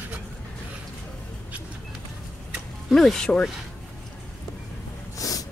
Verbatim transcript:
I'm really short.